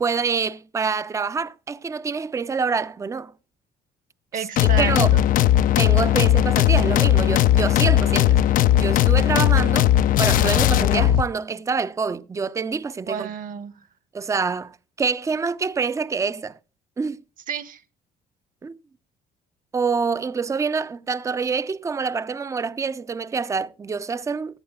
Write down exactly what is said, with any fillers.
puede, para trabajar, es que no tienes experiencia laboral. Bueno, sí, pero Exacto. tengo experiencia en pasantías, es lo mismo, yo, yo sí el paciente. Yo estuve trabajando, bueno, estuve en pasantías cuando estaba el COVID. Yo atendí pacientes con, Wow. o sea, ¿qué, qué más que experiencia que esa? Sí, O incluso viendo tanto rayo X como la parte de mamografía, de sintometría, o sea, yo sé hacer